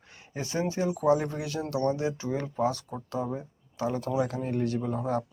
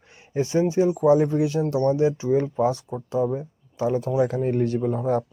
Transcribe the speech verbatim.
Essential qualification তোমাদের twelve pass করতে হবে, তাহলে তোমরা এখানে এলিজিবল হবে।